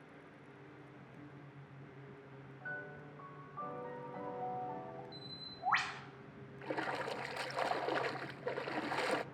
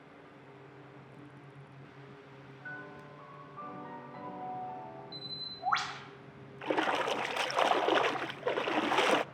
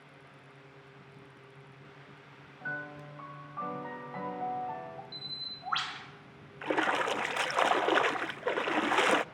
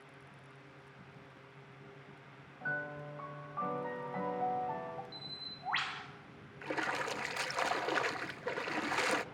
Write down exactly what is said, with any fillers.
(no speech)